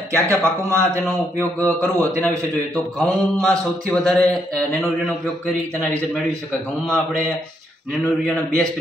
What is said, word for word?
क्या क्या पाकोमां तेनो उपयोग करवो तेना विषे जोईए तो घऊमां सौथी वधारे नेनो यूरियानो उपयोग करी तेना रिजल्ट मेळवी शकाय। घऊमां आपणे नेनो यूरियाना बे